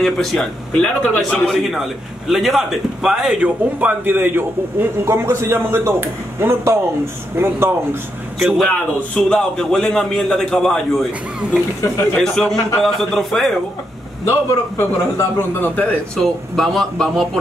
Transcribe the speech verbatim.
especial. Claro que el baile son originales. Le llegaste, para ellos, un panty de ellos, un, un, ¿cómo que se llaman estos? Unos tongs, unos tongs, que sudados, sudados, que huelen a mierda de caballo. Eh. Eso es un pedazo de trofeo. No, pero, pero, pero estaba preguntando a ustedes. So, vamos, a, vamos a poner